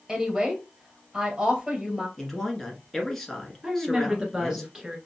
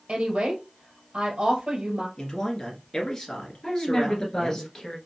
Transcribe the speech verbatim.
Anyway, I offer you my... entwined on every side. I remember the buzz of Kira